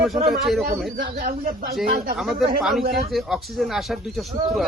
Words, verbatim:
ইনফরমেশনটা হচ্ছে এরকমের যে আমাদের পানিতে যে অক্সিজেন আসার দুইটা সূত্র